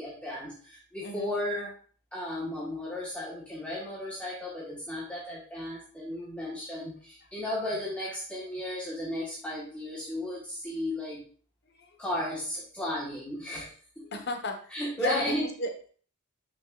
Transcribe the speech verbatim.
advanced. Before um, a motorcycle, we can ride motorcycle, but it's not that advanced. Then you mentioned, you know, by the next ten years or the next five years, we would see like cars flying, Well, right?